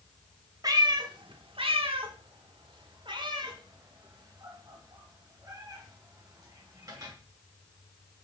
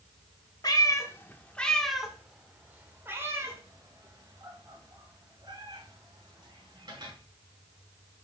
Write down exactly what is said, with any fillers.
(no speech)